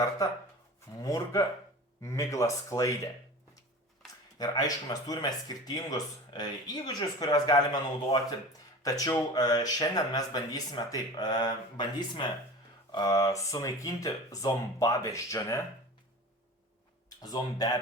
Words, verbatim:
kartą murga miglasklaidė. Ir aišku, mes turime skirtingus įgūdžius, kuriuos galime naudoti, tačiau šiandien mes bandysime taip, bandysime sunaikinti zombabeždžionę, zombę